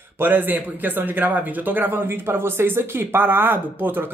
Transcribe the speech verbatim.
Por exemplo, em questão de gravar vídeo. Eu tô gravando vídeo para vocês aqui, parado, pô, trocando